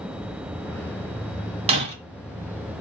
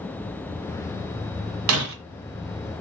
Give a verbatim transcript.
(no speech)